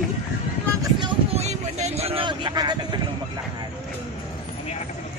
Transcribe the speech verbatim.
Tumakas na umuwi mo na dyan. Maglakad, maglakad.